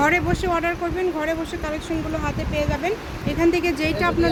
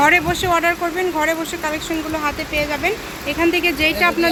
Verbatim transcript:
ঘরে বসে অর্ডার করবেন, ঘরে বসে কালেকশনগুলো হাতে পেয়ে যাবেন। এখান থেকে যেইটা আপনার